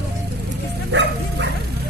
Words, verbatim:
(no speech)